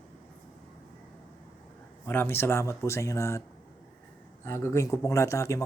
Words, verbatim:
Maraming salamat po sa inyo lahat. Uh, gagawin ko pong lahat ng aking